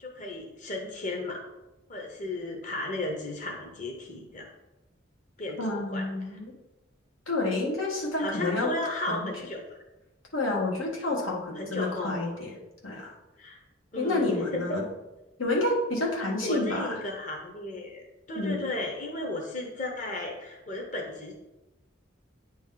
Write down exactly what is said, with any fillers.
就可以升迁嘛，或者是爬那个职场阶梯，这样变主管。嗯，对，应该是，但好可能要像都要耗很久。很久。对啊，我觉得跳槽可能很真的快一久点。对啊，诶，那你们嗯，呢？你们应该比较弹我性吧？这个行业，对对嗯对，因为我是在我的本职